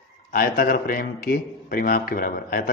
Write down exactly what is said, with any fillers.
आयताकार फ्रेम के परिमाप के बराबर। आयता